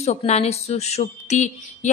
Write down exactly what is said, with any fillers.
स्वप्नाने सुषुप्ती